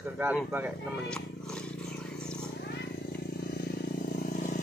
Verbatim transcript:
Kekali pakai enam menit.